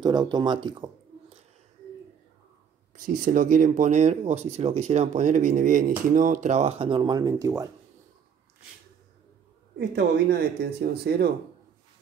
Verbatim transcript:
automático. Si se lo quieren poner o si se lo quisieran poner viene bien, y si no, trabaja normalmente igual. Esta bobina de extensión cero